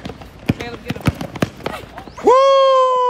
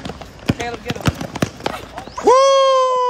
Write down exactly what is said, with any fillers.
Woo!